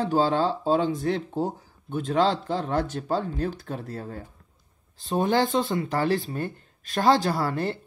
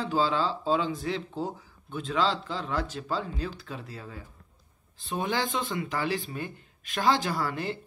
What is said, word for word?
द्वारा औरंगजेब को गुजरात का राज्यपाल नियुक्त कर दिया गया। सोलह सौ सैंतालीस में शाहजहां ने